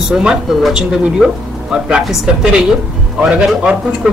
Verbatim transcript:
So much for watching the video और practice करते रहिए। और अगर और कुछ